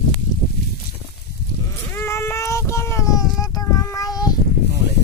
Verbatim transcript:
Mama,